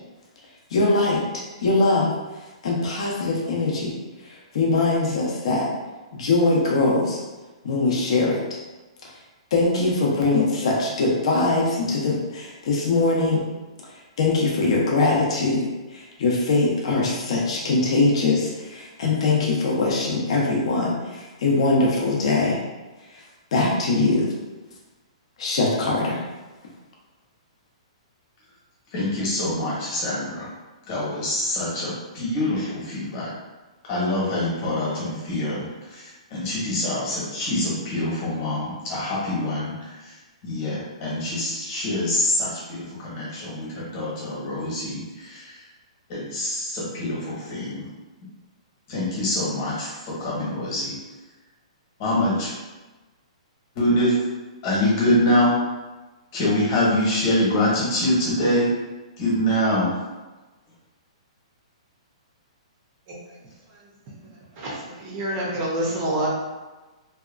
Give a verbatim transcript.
Your light, your love, and positive energy reminds us that joy grows when we share it. Thank you for bringing such good vibes into the, this morning. Thank you for your gratitude. Your faith are such contagious. And thank you for wishing everyone a wonderful day. Back to you, Chef Carter. Thank you so much, Sandra. That was such a beautiful feedback. I love that you brought out Thea, and she deserves it. She's a beautiful mom, a happy one, yeah, and she's, she has such beautiful connection with her daughter, Rosie. It's a beautiful thing. Thank you so much for coming, Rosie. Mama Judith, are you good now? Can we have you share the gratitude today? Good now. Here and I'm going to listen a lot.